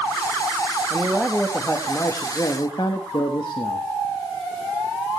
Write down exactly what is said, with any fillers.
On arrival at the hut, to my chagrin, we found it filled with snow.